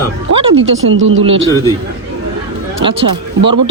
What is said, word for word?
কয়টা দিতেছেন দুন্দুলের? আচ্ছা, বরবটি